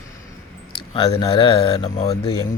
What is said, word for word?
அதனால் நம்ம வந்து எங்கே